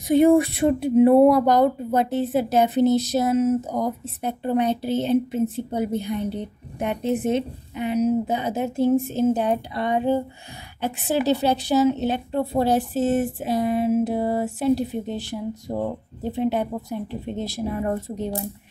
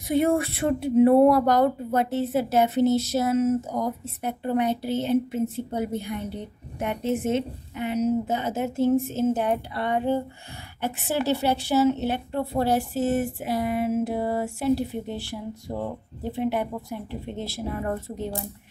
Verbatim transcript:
So you should know about what is the definition of spectrometry and principle behind it. That is it. And the other things in that are X-ray diffraction, electrophoresis, and uh, centrifugation. So different type of centrifugation are also given.